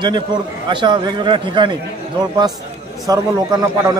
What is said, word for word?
जेणेकरून अशा वेगवेगळ्या ठिकाणी जवळपास सर्व लोकांना पाठवण्यात